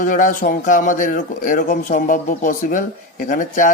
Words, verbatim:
জোড়া সংখ্যা আমাদের এরকম এরকম সম্ভাব্য পসিবল, এখানে চার